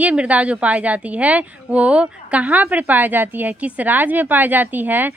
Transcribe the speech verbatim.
ये मृदा जो पाई जाती है वो कहाँ पर पाई जाती है, किस राज्य में पाई जाती है,